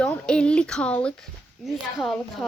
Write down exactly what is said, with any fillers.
elli kalık, yüz kalık falan.